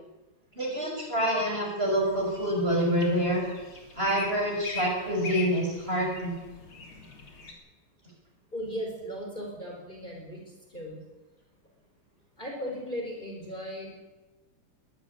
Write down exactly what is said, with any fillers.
Did you try any of the local food while you were there? I heard Czech cuisine is hearty. Oh, yes, lots of dumpling and rich stews. I particularly enjoyed